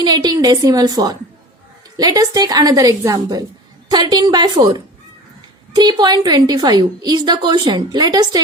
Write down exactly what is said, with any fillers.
Eliminating decimal form. Let us take another example. thirteen by four. three point two five is the quotient. Let us take